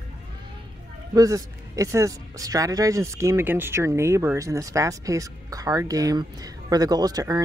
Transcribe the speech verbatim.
What is this? It says strategize and scheme against your neighbors in this fast-paced card game where the goal is to earn